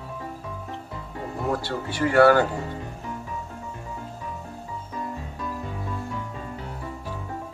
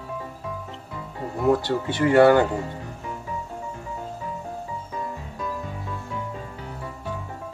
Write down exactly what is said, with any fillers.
ঘুমোচ্ছে, কিছুই জানে না কিন্তু।